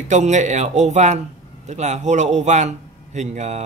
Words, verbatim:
Công nghệ oval, tức là holo oval, hình